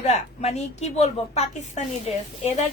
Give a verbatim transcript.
মানে কি বলবো, পাকিস্তানি ড্রেস, এদের